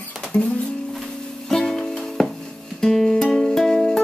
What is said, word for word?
(no speech)